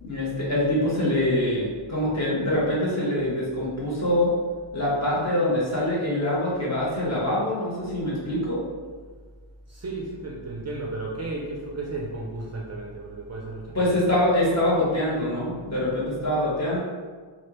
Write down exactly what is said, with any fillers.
Este, el tipo se le, como que de repente se le descompuso la parte donde sale el agua que va hacia el lavabo, no sé si me explico. Sí, sí, te, te entiendo, pero ¿qué, qué fue que se descompuso exactamente? Porque puede ser muchas Pues cosas. estaba, estaba goteando, ¿no? De repente estaba goteando